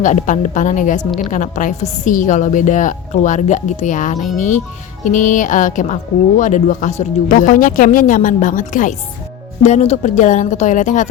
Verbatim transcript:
nggak depan-depanan ya guys, mungkin karena privacy kalau beda keluarga gitu ya. Nah ini ini uh, camp aku, ada dua kasur juga. Pokoknya campnya nyaman banget guys. Dan untuk perjalanan ke toiletnya nggak